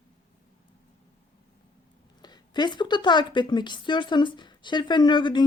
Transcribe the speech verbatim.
Facebook'ta takip etmek istiyorsanız Şerife'nin Örgü Dünyası